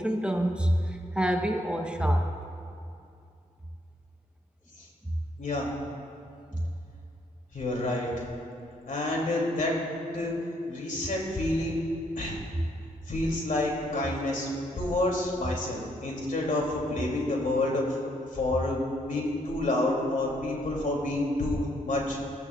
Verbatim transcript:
often turns heavy or sharp. Yeah, you're right. And uh, that uh, reset feeling feels like kindness towards myself instead of blaming the world for being too loud or people for being too much.